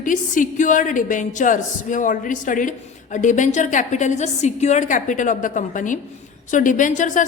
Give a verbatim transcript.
It is secured debentures. We have already studied a debenture capital is a secured capital of the company. So debentures are